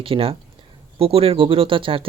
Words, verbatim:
কিনা। পুকুরের গভীরতা চার